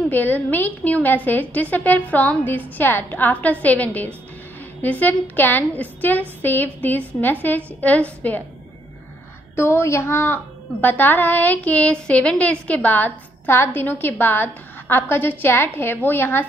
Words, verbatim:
will make new message disappear from this chat after seven days. Recent can still save this message elsewhere. तो यहाँ बता रहा है कि सेवन डेज के बाद, सात दिनों के बाद आपका जो चैट है वो यहाँ